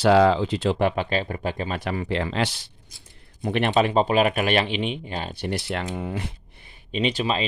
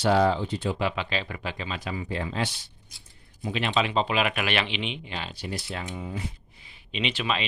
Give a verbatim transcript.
bisa uji coba pakai berbagai macam B M S. Mungkin yang paling populer adalah yang ini ya, jenis yang ini cuma